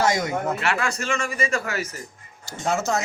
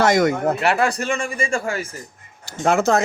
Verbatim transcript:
গাড়া ছিল না বিদায় তো খাইছে গাড়া তো